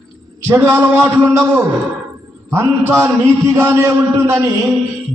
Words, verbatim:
చెడు అలవాట్లు ఉండవు, అంతా నీతిగానే ఉంటుందని